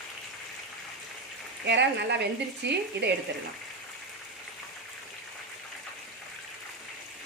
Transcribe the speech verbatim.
இறால் நல்லா வெந்துருச்சு. இதை எடுத்துடலாம்.